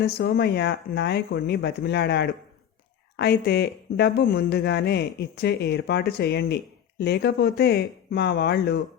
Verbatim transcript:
సోమయ్య నాయకుడిని బతిమిలాడాడు. అయితే డబ్బు ముందుగానే ఇచ్చే ఏర్పాటు చేయండి, లేకపోతే మా వాళ్ళు